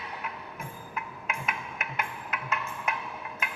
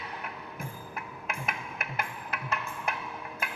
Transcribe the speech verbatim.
(no speech)